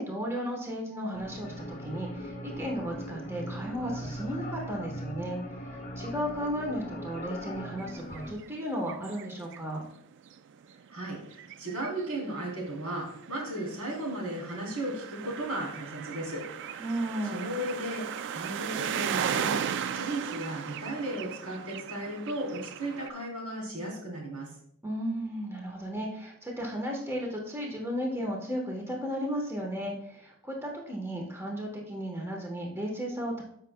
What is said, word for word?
同僚の政治の話をしたときに意見がぶつかって会話が進まなかったんですよね。違う考えの人と冷静に話すコツっていうのはあるんでしょうか？はい、違う意見の相手とは、まず最後まで話を聞くことが大切です。そのう上で、相手の意見を事実や具体例を使って伝えると、落ち着いた会話がしやすくなります。うーん、なるほどね。そうやって話しているとつい自分の意見を強く言いたくなりますよね。こういった時に感情的にならずに冷静さを